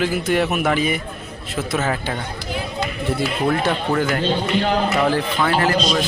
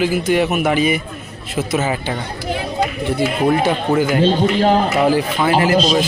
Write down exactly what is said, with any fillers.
কিন্তু এখন দাঁড়িয়ে সত্তর হাজার টাকা। যদি গোলটা করে দেয় তাহলে ফাইনালে প্রবেশ